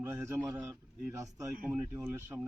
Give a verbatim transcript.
আমরা হেজামারার এই রাস্তায় কমিউনিটি হলের সামনে